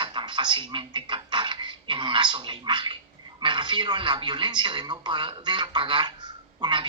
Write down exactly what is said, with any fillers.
tan fácilmente captar en una sola imagen. Me refiero a la violencia de no poder pagar una